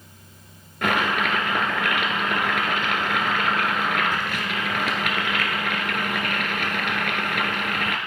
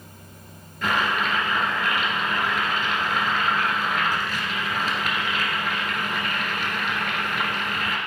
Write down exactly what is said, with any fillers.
(no speech)